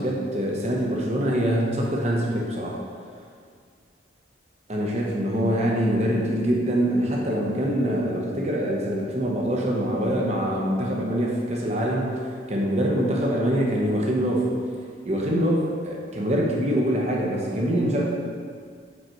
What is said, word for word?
جت السنه دي برشلونه هي صفقه هانز فليك بصراحه. انا شايف ان هو يعني مدرب تقيل جدا، حتى لما كان لو تفتكر سنه ألفين وأربعتاشر مع بايرن مع منتخب المانيا في كاس العالم، كان مدرب منتخب المانيا كان يواخيم لوف. يواخيم لوف كان مدرب كبير وكل حاجه، بس كان مين اللي مساعده؟